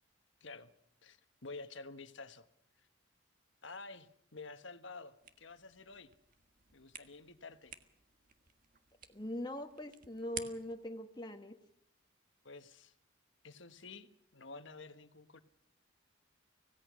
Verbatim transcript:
Claro, voy a echar un vistazo. Ay, me has salvado. ¿Qué vas a hacer hoy? Me gustaría invitarte. No, pues no, no tengo planes. Pues eso sí, no van a ver ningún